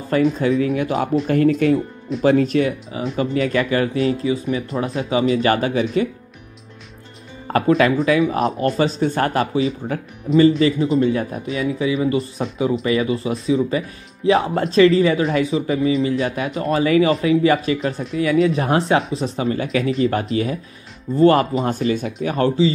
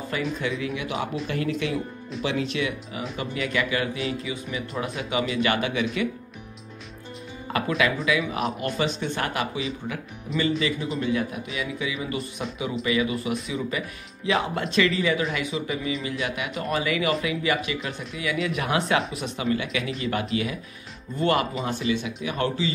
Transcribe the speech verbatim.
Offline खरीदेंगे तो आपको कहीं ना कहीं ऊपर नीचे कंपनियां क्या करती हैं कि उसमें थोड़ा सा कम या ज़्यादा करके आपको टाइम टू टाइम ऑफर्स के साथ आपको ये प्रोडक्ट मिल देखने को मिल जाता है। तो यानी करीबन दो सौ सत्तर रुपये या दो सौ अस्सी रुपये या अब अच्छे डील है तो ढाई सौ रुपये में मिल जाता है। तो ऑनलाइन ऑफलाइन भी आप चेक कर सकते हैं, यानी जहाँ से आपको सस्ता मिला है, कहने की बात ये है वो आप वहाँ से ले सकते हैं। How to